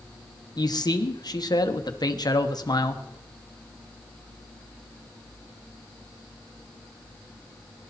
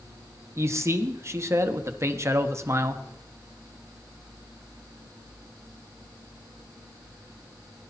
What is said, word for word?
"You see," she said, with the faint shadow of a smile.